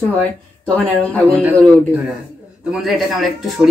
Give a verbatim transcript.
হয় তখন এরকম আগুন ধরে ওঠে। তো বন্ধুরা এটাকে আমরা একটু সরিয়ে